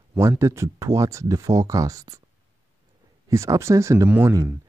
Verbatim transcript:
wanted to thwart the forecast. His absence in the morning